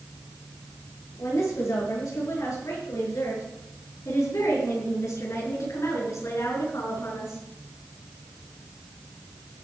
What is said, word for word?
When this was over, Mister Woodhouse gratefully observed, "It is very kind in you, Mister Knightley, to come out at this late hour to call upon us."